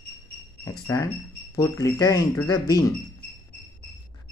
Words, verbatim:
Next one, put litter into the bin.